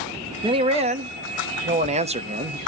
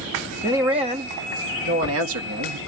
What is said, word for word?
And he ran. No one answered him.